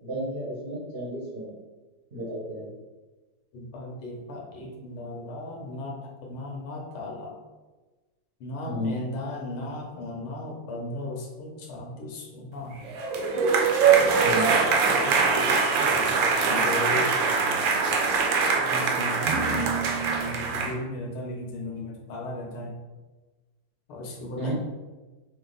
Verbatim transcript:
बदले उसमें चालीस हुआ। बताओ क्या है। बा देखा एक लाला, ना ठकना ना ताला, ना हम्म। पैदा ना होना, बंधा उसको चांदी सोना। में रहता है लेकिन जिंदगी में तो ताला रहता है और इसके ऊपर है।